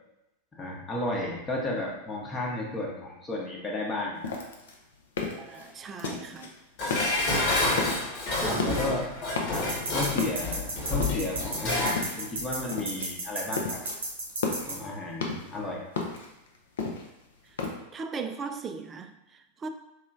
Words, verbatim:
อ่าอร่อยก็จะแบบมองข้ามในส่วนของส่วนนี้ไปได้บ้างใช่ค่ะแล้วก็ข้อเสียข้อเสียของอาหารคุณคิดว่ามันมีอะไรบ้างครับของอาหารอร่อยถ้าเป็นข้อเสียข้อ